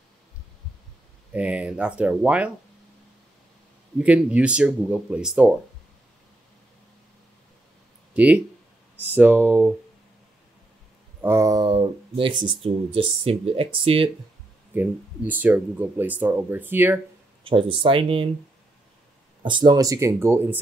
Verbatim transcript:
And after a while, you can use your Google Play Store. Okay, so uh, next is to just simply exit. You can use your Google Play Store over here. Try to sign in. As long as you can go inside